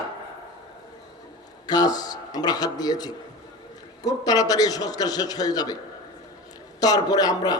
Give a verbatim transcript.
কাজ আমরা হাত দিয়েছি, খুব তাড়াতাড়ি সংস্কার শেষ হয়ে যাবে। তারপরে আমরা